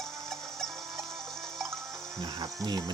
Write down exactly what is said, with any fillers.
นะครับนี่